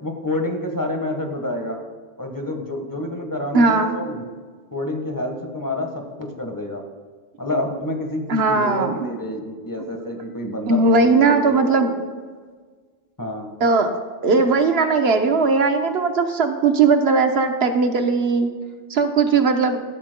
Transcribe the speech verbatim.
वो कोडिंग के सारे मेथड बताएगा और जो जो जो भी तुम्हें कराना है कोडिंग की हेल्प से तुम्हारा सब कुछ कर देगा। मतलब अब तुम्हें किसी चीज की जरूरत नहीं रहेगी कि ऐसे ऐसे कि कोई बंदा वही ना, तो मतलब हाँ तो ये वही ना मैं कह रही हूँ, एआई ने तो मतलब सब कुछ ही मतलब ऐसा टेक्निकली सब कुछ ही मतलब